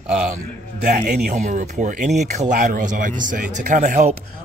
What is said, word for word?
um, that any home report, any collateral, as I like to say, to kind of help